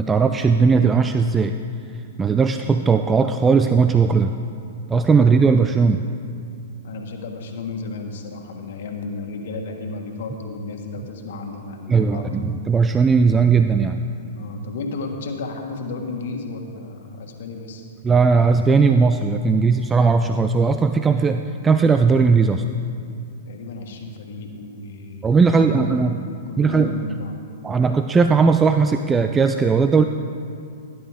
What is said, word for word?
ما تعرفش الدنيا هتبقى ماشيه ازاي، ما تقدرش تحط توقعات خالص لماتش بكره ده. انت اصلا مدريدي ولا برشلوني؟ انا بشجع برشلونه من زمان الصراحه، من ايام الرجاله القديمه دي برضه والناس لو تسمع عنهم. ايوه انت برشلوني من زمان جدا يعني. اه طب وانت بقى بتشجع حاجه في الدوري الانجليزي ولا اسباني بس؟ لا اسباني ومصري، لكن انجليزي بصراحه ما اعرفش خالص. هو اصلا في كام فرقه كام فرقه في الدوري الانجليزي اصلا؟ تقريبا عشرين فريق. هو مين اللي خد مين اللي خد؟ انا كنت شايف محمد صلاح ماسك كاس كده، هو ده الدوري